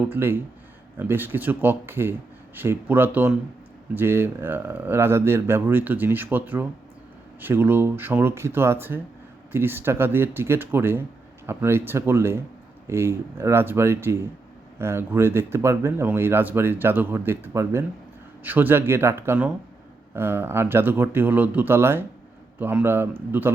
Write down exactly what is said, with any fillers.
উঠলেই বেশ কিছু কক্ষে সেই পুরাতন যে রাজাদের ব্যবহৃত জিনিসপত্র সেগুলো সংরক্ষিত আছে। তিরিশ টাকা দিয়ে টিকিট করে আপনারা ইচ্ছা করলে এই রাজবাড়িটি ঘুরে দেখতে পারবেন এবং এই রাজবাড়ির জাদুঘর দেখতে পারবেন। সোজা গেট আটকানো, আর জাদুঘরটি হলো দোতলায়। তো আমরা দোতলা